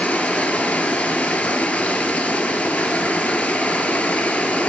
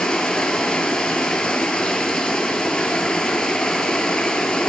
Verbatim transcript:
(no speech)